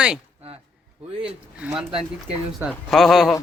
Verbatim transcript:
नाही होईल म्हणता तितक्या दिवसात. हो हो हो